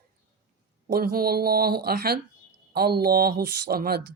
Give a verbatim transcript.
Qul huwallahu ahad, Allahus samad.